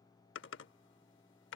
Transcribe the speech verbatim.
(no speech)